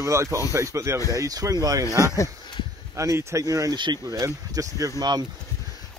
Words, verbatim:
that I put on Facebook the other day. He'd swing by in that and he'd take me around the sheep with him just to give Mum